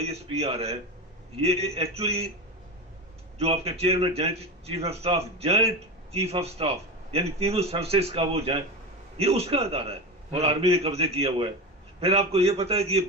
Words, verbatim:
SP आ रहा है, ये एक्चुअली जो आपका chairman joint chief of staff joint chief of staff यानी तीनों सर्विसेज का वो जॉइंट, ये उसका अदारा है और आर्मी ने कब्जे किया हुआ है। फिर आपको ये पता है कि ये